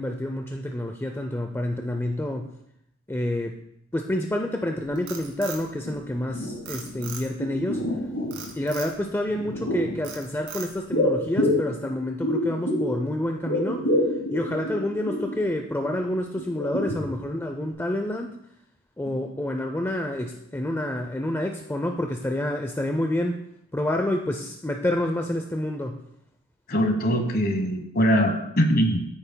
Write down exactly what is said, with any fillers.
invertido mucho en tecnología, tanto para entrenamiento, eh, pues principalmente para entrenamiento militar, ¿no? Que es en lo que más este, invierten ellos. Y la verdad, pues todavía hay mucho que, que alcanzar con estas tecnologías, pero hasta el momento creo que vamos por muy buen camino. Y ojalá que algún día nos toque probar alguno de estos simuladores, a lo mejor en algún Talentland o, o en alguna en una, en una expo, ¿no? Porque estaría, estaría muy bien probarlo y pues meternos más en este mundo. Sobre todo que fuera